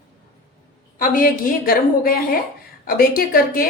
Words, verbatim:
अब ये घी गर्म हो गया है। अब एक एक करके